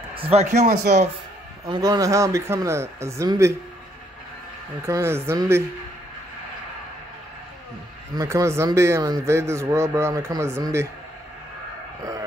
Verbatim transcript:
Because if I kill myself, I'm going to hell and becoming a, a zombie. I'm becoming a zombie. I'm gonna become a zombie. I'm gonna invade this world, bro. I'm gonna become a zombie.